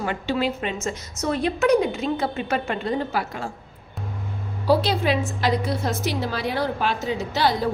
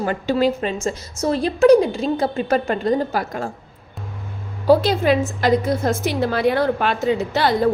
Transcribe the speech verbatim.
மட்டுமே friends. So எப்படி இந்த ட்ரிங்கை ப்ரிப்பேர் பண்ணுறதுன்னு பார்க்கலாம். ஓகே ஃப்ரெண்ட்ஸ், அதுக்கு ஃபஸ்ட்டு இந்த மாதிரியான ஒரு பாத்திரம் எடுத்து அதில்